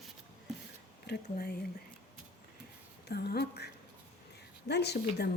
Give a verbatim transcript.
приклеїли. Так. Далі будемо